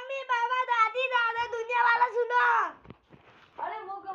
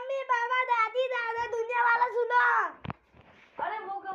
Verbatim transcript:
Mummy papa दादी दादा दुनिया वाला सुनो। अरे वो